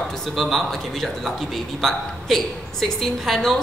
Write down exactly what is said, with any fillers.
To Silver Mom, I can reach out to Lucky Baby, but hey, sixteen panels